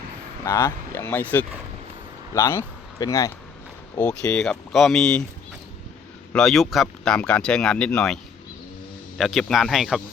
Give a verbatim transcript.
หนายังไม่สึกหลังเป็นไงโอเคครับก็มีรอยยุบครับตามการใช้งานนิดหน่อยเดี๋ยวเก็บงานให้ครับ